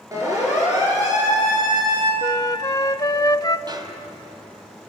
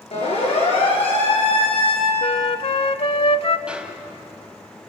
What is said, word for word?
(no speech)